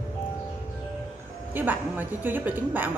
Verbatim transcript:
Chứ bạn mà chưa giúp được chính bạn